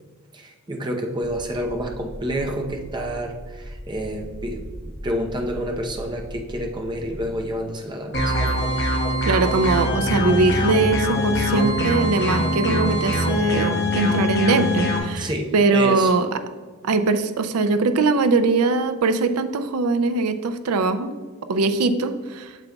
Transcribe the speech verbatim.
Yo creo que puedo hacer algo más complejo que estar eh, pi- preguntándole a una persona qué quiere comer y luego llevándosela a la mesa. Claro, como, o sea, vivir de eso por siempre, de más que como que te hace entrar en depre. Sí, Pero eso. a- hay personas, o sea, yo creo que la mayoría, por eso hay tantos jóvenes en estos trabajos, o viejitos,